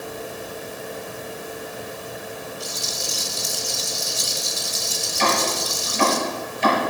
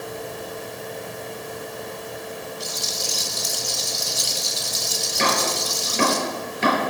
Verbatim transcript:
(no speech)